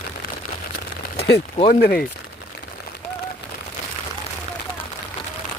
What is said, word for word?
कोण रे?